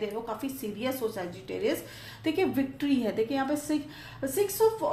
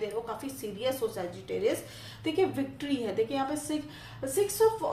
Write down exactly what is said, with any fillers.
वो काफी सीरियस हो सैजिटेरियस। देखिए विक्ट्री है, देखिए यहाँ पे सिक्स सिक्स ऑफ